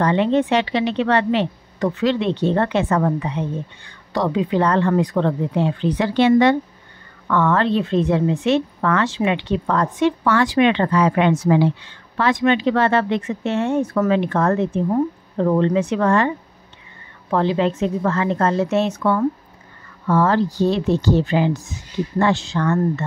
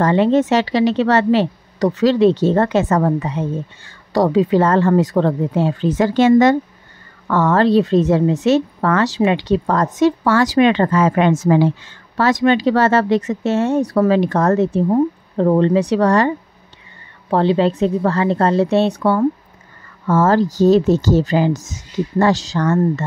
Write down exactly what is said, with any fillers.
डालेंगे सेट करने के बाद में, तो फिर देखिएगा कैसा बनता है ये। तो अभी फ़िलहाल हम इसको रख देते हैं फ्रीज़र के अंदर, और ये फ्रीज़र में से पाँच मिनट के बाद, सिर्फ पाँच मिनट रखा है फ्रेंड्स मैंने। पाँच मिनट के बाद आप देख सकते हैं, इसको मैं निकाल देती हूँ रोल में से बाहर, पॉली बैग से भी बाहर निकाल लेते हैं इसको हम। और ये देखिए फ्रेंड्स, कितना शानदार